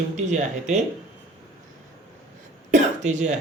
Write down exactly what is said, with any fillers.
शेवटी जे आहे ते ते जे आहे